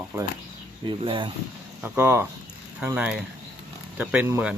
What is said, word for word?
ออกเลยบีบแรงแล้วก็ข้างในจะเป็นเหมือน